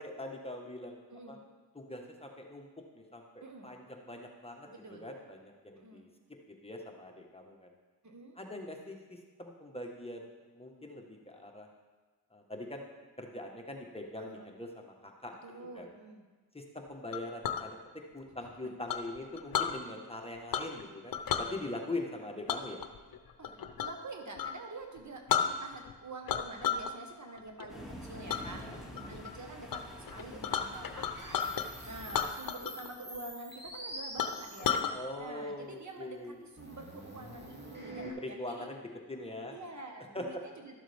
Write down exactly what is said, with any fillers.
Kayak tadi Kakak bilang, apa, Mhm. tugasnya sampai numpuk nih, sampai Mhm. panjang, banyak banget Bener gitu bener. kan, banyak yang Mhm. di-skip gitu ya sama adik kamu kan. Mhm. Ada nggak sih sistem pembagian mungkin lebih ke arah, eee, tadi kan kerjaannya kan dipegang, Heeh. di-handle sama Kakak gitu Betul, kan. mhm. Sistem pembayaran tanda petik hutang piutangnya ini tuh mungkin dengan cara yang lain gitu kan, berarti dilakuin sama adik kamu ya? Oh, dilakuin Kak, kadang dia juga menahan uang belum ada, biasanya sih karena dia paling kecil ya Kak, paling kecil kan de facto sekali hidup sama bapak. Nah, sumber utama keuangan kita kan adalah bapak ya. Nah, jadi Oh, dia mendekati oke. sumber keuangan ini dan Menteri menjadi Keuangannya dideketin ya. iya, duitnya juga